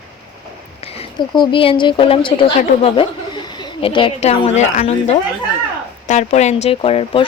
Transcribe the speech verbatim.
তো খুবই এনজয় করলাম ছোটোখাটোভাবে, এটা একটা আমাদের আনন্দ। তারপর এনজয় করার পর